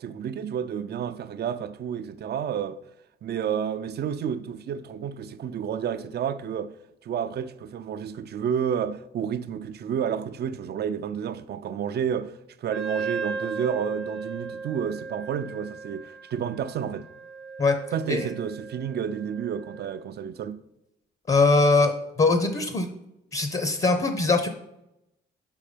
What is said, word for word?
c'est compliqué, tu vois, de bien faire gaffe à tout, et cetera. Euh, mais euh, mais c'est là aussi où au final, tu te rends compte que c'est cool de grandir, et cetera. Que tu vois, après, tu peux faire manger ce que tu veux, euh, au rythme que tu veux, alors que tu veux. Tu vois, genre là, il est vingt-deux heures, j'ai pas encore mangé, euh, je peux aller manger dans deux heures, euh, dans dix minutes et tout, euh, c'est pas un problème, tu vois. Ça, c'est, je dépends de personne en fait. Ouais. Je sais pas si t'as eu cette, Et euh, ce feeling euh, dès le début euh, quand t'as commencé à vivre seul. euh, bah, au début, je trouve c'était c'était un peu bizarre.